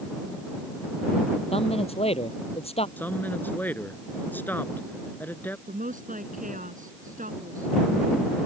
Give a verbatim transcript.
Some minutes later, it stopped. Some minutes later, it stopped at a depth. The most like chaos stopped.